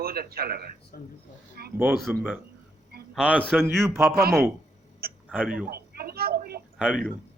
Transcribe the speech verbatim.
बहुत अच्छा लगा, बहुत सुंदर। हाँ संजीव पापा मऊ, हरिओम हरिओम।